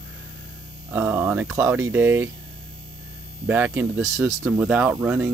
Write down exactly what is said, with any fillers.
uh, on a cloudy day back into the system without running